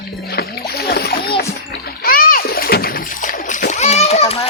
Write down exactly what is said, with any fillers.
Kita mah